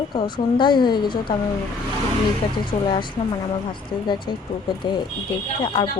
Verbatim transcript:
তো সন্ধ্যায় হয়ে গেছে, তো আমি টুকলির কাছে চলে আসলাম, মানে আমার ভাস্তির কাছে একটু ওকে দেখতে। আর